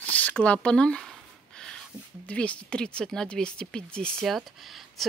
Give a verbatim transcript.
с клапаном двести тридцать на двести пятьдесят.